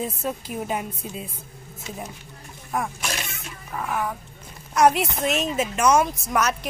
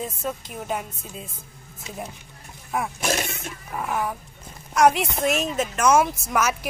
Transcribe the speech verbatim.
It's so cute, and see this. See them. Ah. Uh, are we seeing the Dom's Market?